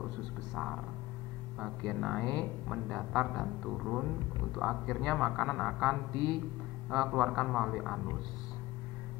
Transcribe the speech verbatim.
usus besar. Bagian naik, mendatar dan turun. Untuk akhirnya makanan akan dikeluarkan melalui anus.